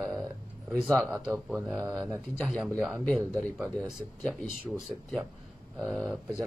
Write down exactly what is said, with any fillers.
uh, result ataupun uh, natijah yang beliau ambil daripada setiap isu, setiap uh, perjalanan